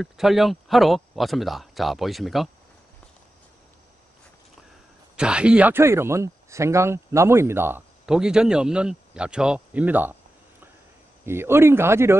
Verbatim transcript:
촬영하러 왔습니다. 자, 보이십니까? 자, 이 약초 이름은 생강나무입니다. 독이 전혀 없는 약초입니다. 이 어린 가지를